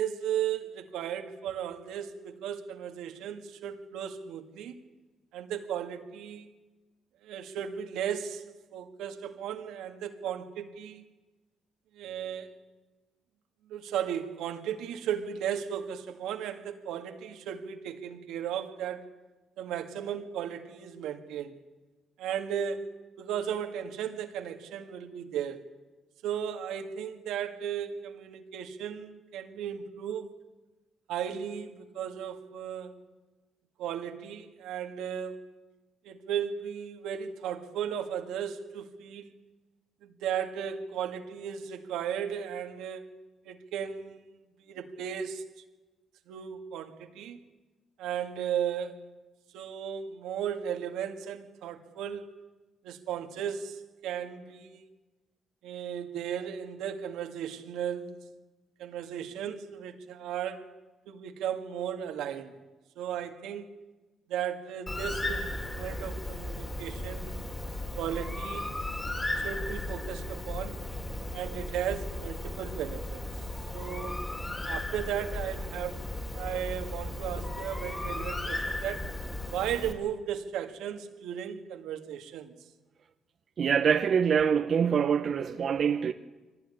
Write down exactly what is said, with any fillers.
is uh, required for all this because conversations should flow smoothly and the quality uh, should be less focused upon, and the quantity uh, sorry quantity should be less focused upon, and the quality should be taken care of, that the maximum quality is maintained. And uh, because of attention the connection will be there. So I think that uh, communication can be improved highly because of uh, quality, and uh, it will be very thoughtful of others to feel that uh, quality is required, and uh, it can be replaced through quantity. And uh, so more relevance and thoughtful responses can be uh, there in the conversational conversations, which are to become more aligned. So I think that uh, this improvement of communication quality should be focused upon, and it has multiple benefits. So after that, I have I want to ask you a very relevant question, that why remove distractions during conversations? Yeah, definitely. I'm looking forward to responding to you.